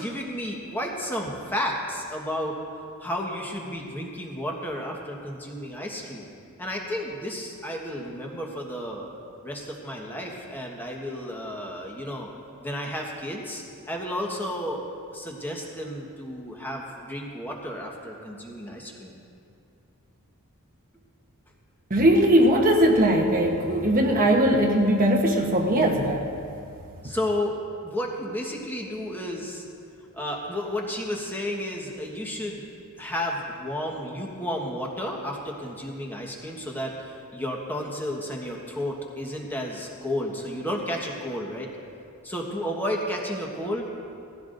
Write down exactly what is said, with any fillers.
giving me quite some facts about how you should be drinking water after consuming ice cream. And I think this I will remember for the rest of my life, and I will, uh, you know, when I have kids, I will also suggest them to have drink water after consuming ice cream. Really? What is it like? Like even I will, it will be beneficial for me as well. So what you basically do is, uh, what she was saying is uh, you should have warm, lukewarm water after consuming ice cream so that your tonsils and your throat isn't as cold, so you don't catch a cold, right? So to avoid catching a cold,